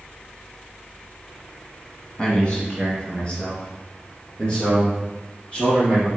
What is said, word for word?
I'm used to caring for myself. And so children might